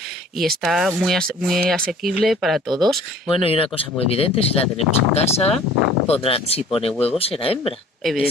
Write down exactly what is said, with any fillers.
y está muy, muy asequible para todos. Bueno, y una cosa muy evidente, si la tenemos en casa, pondrá, si pone huevos será hembra. Evidentemente.